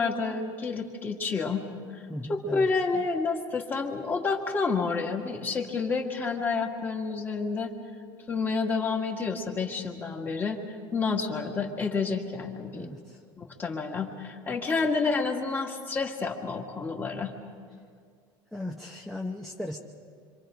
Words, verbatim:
Arada gelip geçiyor. Hı hı. Çok böyle, Evet. hani, nasıl desem, odaklanma oraya. Bir şekilde kendi ayaklarının üzerinde durmaya devam ediyorsa beş yıldan beri, bundan sonra da edecek yani bir Evet. muhtemelen. Hani, kendine en azından stres yapma o konulara. Evet, yani ister is